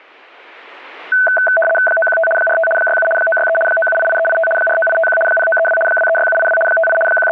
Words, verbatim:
(no speech)